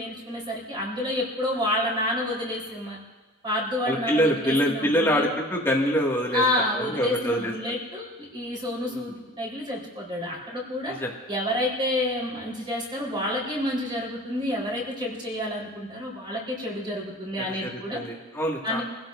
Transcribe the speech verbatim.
నేర్చుకునేసరికి అందులో ఎప్పుడో వాళ్ళ నాన్న వదిలేసిన మ పార్థు వాళ్ళ వాళ్ళ నాన్న పిల్లలు, పిల్లలు, వదిలేసిన పిల్లలు బుల్లెట్ ఆడుకుంటూ గన్‌లు ఆ! వదిలేస్తారు. ఇంకొకటి వదిలేసిన వదిలేస్తారు. బుల్లెట్ ఈ సోను హ్మ్. సూద్‌కి తగిలి చచ్చిపోతాడు. అక్కడ కూడా నిజం. ఎవరైతే మంచి చేస్తారో వాళ్ళకే మంచి జరుగుతుంది. ఎవరైతే చెడు చేయాలనుకుంటారో వాళ్ళకే చెడు జరుగుతుంది చెడు అనేది కూడా జరుగుతుంది. అవును. చా అని